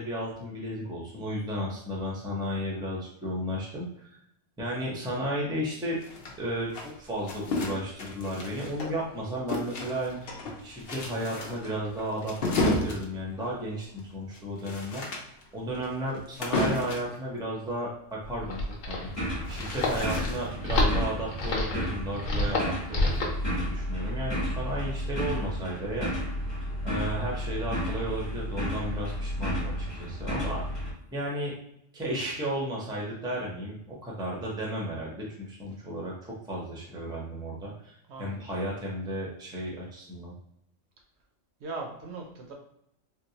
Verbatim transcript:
Bir altın bilezik olsun. O yüzden aslında ben sanayiye birazcık yoğunlaştım. Yani sanayide işte e, çok fazla uğraştırdılar beni. Onu yapmasam ben mesela şirket hayatına biraz daha adapte edebilirdim. Yani daha gençtim sonuçta o dönemler. O dönemler sanayi hayatına biraz daha, ay pardon, pardon, şirket hayatına biraz daha adapte olabilirdim. Daha kolay adapte olabilirdim düşünüyorum. Yani sanayi işleri olmasaydı eğer e, her şey daha kolay olabilirdi. Ondan biraz pişmanım açıkçası ama yani keşke olmasaydı der miyim? O kadar da demem herhalde. Çünkü sonuç olarak çok fazla şey öğrendim orada. Hem Aynen. hayat hem de şey açısından. Ya bu noktada